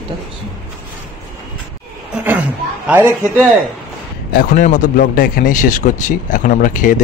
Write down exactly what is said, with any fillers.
আরে খেতে এখনের মতো ব্লগটা এখানেই শেষ করছি। এখন আমরা খেয়ে